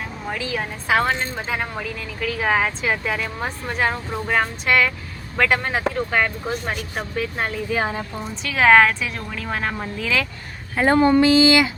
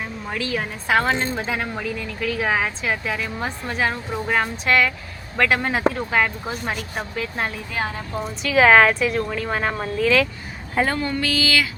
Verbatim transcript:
મળી અને સાવન અને બધાને મળીને નીકળી ગયા છે. અત્યારે મસ્ત મજાનું પ્રોગ્રામ છે, બટ અમે નથી રોકાયા બિકોઝ મારી તબિયતના લીધે અને પહોંચી ગયા છે જોગણીમાના મંદિરે. Hello mummy.